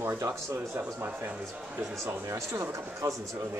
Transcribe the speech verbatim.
Our Doxa, that was my family's business on there. I still have a couple cousins who own the